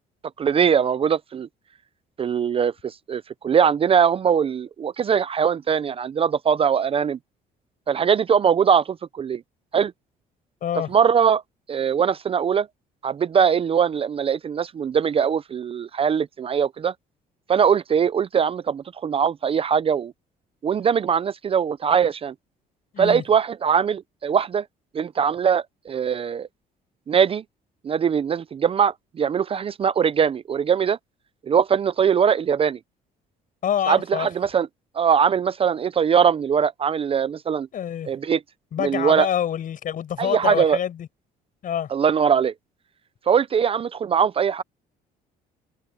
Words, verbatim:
تقليديه موجوده في ال... في ال... في, الس- في الكليه عندنا هم وال... وكذا حيوان تاني، يعني عندنا ضفادع وارانب. فالحاجات دي بتبقى موجوده على طول في الكليه. حلو. ففي اه. مره آه، وانا في سنه اولى حبيت بقى ايه اللي هو لما لقيت الناس مندمجه قوي في الحياه الاجتماعيه وكده، فانا قلت ايه، قلت يا عم طب ما تدخل معاهم في اي حاجه و... واندمج مع الناس كده وتعايش يعني. فلقيت امم. واحد عامل آه، واحده بنت عامله آه، نادي نادي الناس بتتجمع بيعملوا فيها حاجه اسمها اوريجامي. اوريجامي ده اللي هو فن طي الورق الياباني. اه، ساعات عارفه بتلاقي حد عارفه. مثلا اه عامل مثلا ايه طياره من الورق، عامل آه، مثلا آه، آه، بيت من بجعة الورق، بقى والك- اي والضفادع حاجه بقى. والحاجات دي. اه. الله ينور عليك. فقلت ايه يا عم ادخل معاهم في اي حاجه.